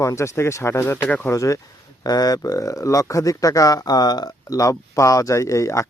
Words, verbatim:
পঞ্চাশ থেকে ষাট হাজার টাকা খরচ হয়ে লক্ষাধিক টাকা লাভ পাওয়া যায় এই আখ